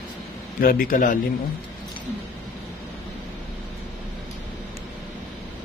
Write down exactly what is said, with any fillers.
Grabe kalalim, oh.